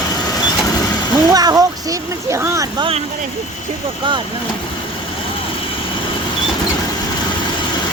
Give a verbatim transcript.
มึงว่าหกสิบมันสิฮอดบ้านก็ได้สิบกว่าก้อนนึง